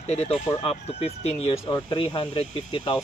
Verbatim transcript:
Dito for up to fifteen years or three hundred fifty thousand